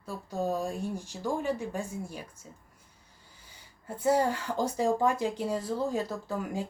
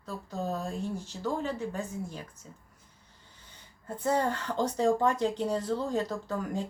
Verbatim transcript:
тобто гігієнічні догляди без ін'єкцій. Це остеопатія, кінезіологія, тобто